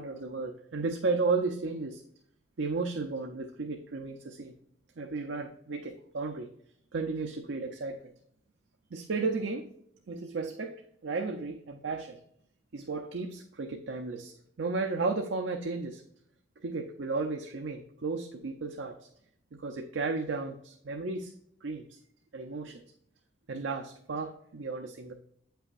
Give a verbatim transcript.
of the world. And despite all these changes, the emotional bond with cricket remains the same. Every run, wicket, boundary continues to create excitement. The spirit of the game, with its respect, rivalry, and passion, is what keeps cricket timeless. No matter how the format changes, cricket will always remain close to people's hearts because it carries down memories, dreams, and emotions that last far beyond a single